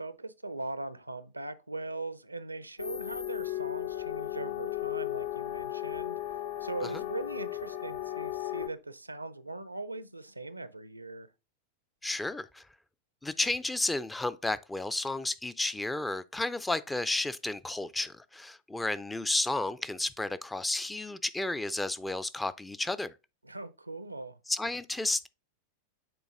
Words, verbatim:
focused a lot on humpback whales and they showed how their songs changed over time, like you mentioned. So it was Uh-huh. really interesting to see that the sounds weren't always the same every year. Sure. The changes in humpback whale songs each year are kind of like a shift in culture, where a new song can spread across huge areas as whales copy each other. Oh, cool. Scientists